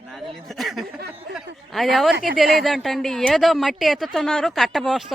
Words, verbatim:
అది ఎవరికి తెలియదు అంటండి. ఏదో మట్టి ఎత్తుతున్నారు, కట్టబోస్తున్నారు.